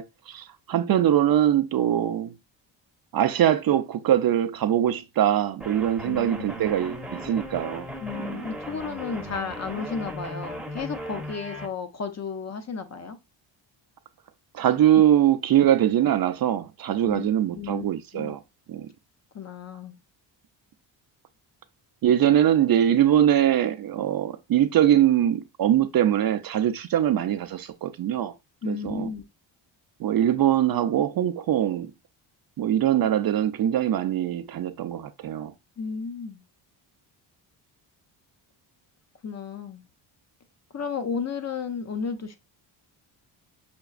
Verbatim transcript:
한편으로는 또 '아시아 쪽 국가들 가 보고 싶다.' 뭐 이런 생각이 들 때가 있으니까. 음 이쪽으로는 잘 안 오시나 봐요. 계속 거기에서 거주하시나 봐요? 자주 기회가 되지는 않아서 자주 가지는 음. 못하고 있어요. 네. 그렇구나. 예전에는 인제 일본에 어 일적인 업무 때문에 자주 출장을 많이 갔었었거든요. 그래서 음. 뭐 일본하고 홍콩 뭐 이런 나라들은 굉장히 많이 다녔던 것 같아요. 음. 그렇구나. 그러면 오늘은 오늘도 쉬